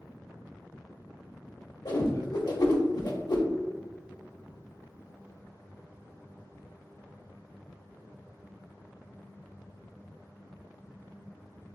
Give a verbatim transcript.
(no speech)